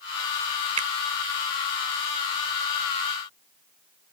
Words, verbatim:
(no speech)